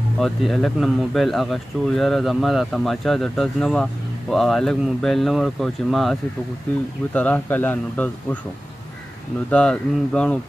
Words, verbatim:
او د هلک نه موبایل اخیستو یاره زما دا تماچه د ډز نه وه خو هغه هلک موبایل نه ورکړو چې ما هسې په ګوتې ګوته راښکله نو ډز وشو نو دا موږ دواړو